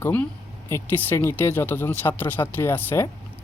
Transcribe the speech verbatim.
একটি শ্রেণীতে যতজন ছাত্রছাত্রী আছে